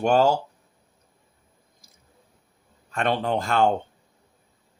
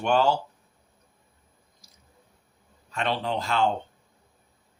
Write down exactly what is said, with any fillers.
Well, I don't know how